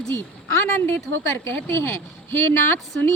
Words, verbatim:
जी आनंदित होकर कहते हैं, हे नाथ सुनिए।